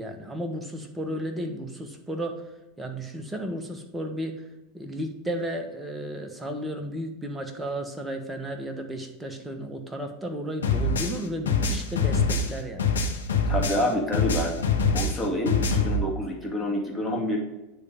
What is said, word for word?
Yani ama Bursaspor öyle değil. Bursaspor'u yani düşünsene, Bursaspor bir ligde ve e, sallıyorum büyük bir maç, Galatasaray, Fener ya da Beşiktaş'la o taraftar orayı doldurur ve müthiş de destekler yani. Tabii abi tabii ben Bursalıyım. iki bin dokuz, iki bin on, iki bin on bir